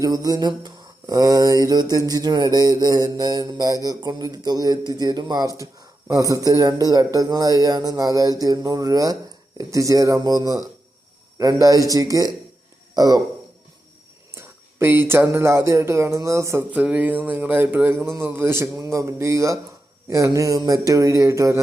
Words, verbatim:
ഇരുപതിനും ഇരുപത്തഞ്ചിനും ഇടയിൽ എൻ്റെ ബാങ്ക് അക്കൗണ്ടിൽ തുക എത്തിച്ചേരും. മാർച്ച് മാസത്തെ രണ്ട് ഘട്ടങ്ങളായാണ് നാലായിരത്തി എണ്ണൂറ് രൂപ എത്തിച്ചേരാൻ പോകുന്നത്, രണ്ടാഴ്ചയ്ക്ക് അകം. അപ്പോൾ ഈ ചാനൽ ആദ്യമായിട്ട് കാണുന്നത് സബ്സ്ക്രൈബ് ചെയ്യുക. നിങ്ങളുടെ അഭിപ്രായങ്ങളും നിർദ്ദേശങ്ങളും കമൻറ്റ് ചെയ്യുക. ഞാൻ മറ്റു വീഡിയോ ആയിട്ട് വരാം.